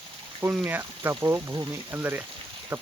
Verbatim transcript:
ಪುಣ್ಯ ತಪೋಭೂಮಿ ಅಂದರೆ